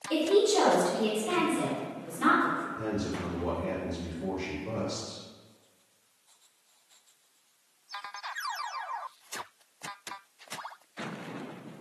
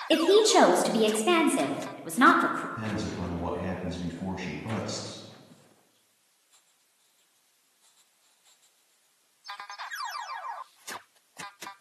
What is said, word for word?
If he chose to be expansive, it was not for... Depends upon what happens before she busts.